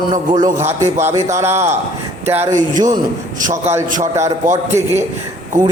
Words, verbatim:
গোলক হাতে পাবে তারা। তেরোই জুন সকাল ছটার পর থেকে